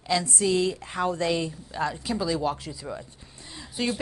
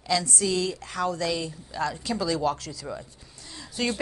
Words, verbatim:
and see how they, uh, Kimberly walks you through it. So you